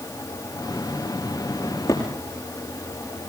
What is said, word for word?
(no speech)